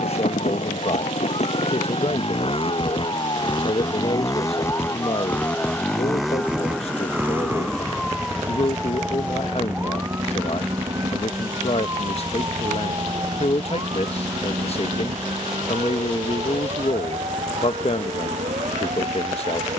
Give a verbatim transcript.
Some golden bright, 'tis a rainbow. So that the rose will say, "No, all hope was stood for a week. You will be all my own now," said I, "and we can fly from this hateful land. We will take this, as the seedling, and we will reward you all above ground again," he thought to himself.